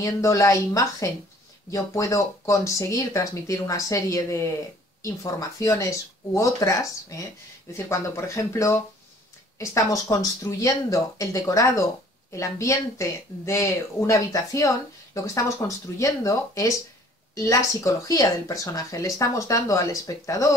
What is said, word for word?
Viendo la imagen, yo puedo conseguir transmitir una serie de informaciones u otras, ¿eh? Es decir, cuando por ejemplo estamos construyendo el decorado, el ambiente de una habitación, lo que estamos construyendo es la psicología del personaje. Le estamos dando al espectador